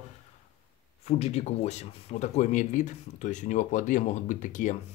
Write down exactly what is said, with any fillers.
Fuji Gecko восемь. Вот такой имеет вид. То есть у него плоды могут быть такие